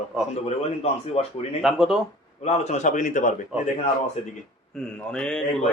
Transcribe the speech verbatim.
পছন্দ করে ওগুলো কিন্তু আনছি ওয়াশ করি নাই। দাম কত? ওগুলো আলোচনা সাপেক্ষে নিতে পারবে। দেখেন আরো আছে এদিকে। হুম অনেক